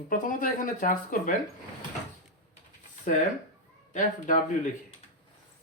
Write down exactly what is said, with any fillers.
প্রথমত এখানে চার্জ করবেন সেম এফ ডাব্লিউ লিখে।